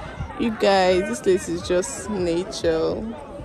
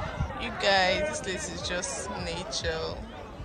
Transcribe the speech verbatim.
You guys, this place is just nature.